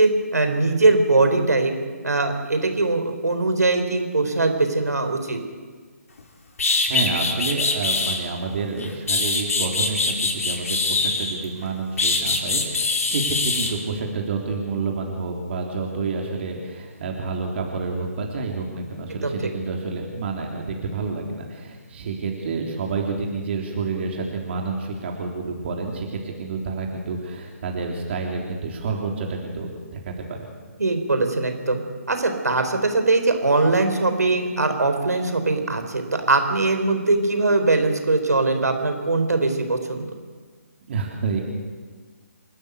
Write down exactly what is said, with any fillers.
আ নিজের body type আ এটা কি অ অনুযায়ী কি পোশাক বেছে নেওয়া উচিত? হ্যাঁ, আসলে আ মানে আমাদের শারীরিক গঠনের সাথে যদি আমাদের পোশাকটা যদি মানানসই না হয়, সেক্ষেত্রে কিন্তু পোশাকটা যতই মূল্যবান হোক বা যতই আসলে আ ভালো কাপড়ের হোক বা যাই হোক না কেন, আসলে একদম সেটা ঠিক। কিন্তু আসলে মানায় না, দেখতে ভালো লাগে না। সেক্ষেত্রে সবাই যদি নিজের শরীরের সাথে মানানসই কাপড়গুলো পরেন, সেক্ষেত্রে কিন্তু তারা কিন্তু তাদের স্টাইলের কিন্তু সর্বোচ্চটা কিন্তু দেখাতে পারে। ঠিক বলেছেন একদম। আচ্ছা তার সাথে, সাথে এই যে অনলাইন শপিং আর অফলাইন শপিং আছে। তো আপনি এর মধ্যে কিভাবে ব্যালেন্স করে চলেন বা আপনার কোনটা বেশি পছন্দ?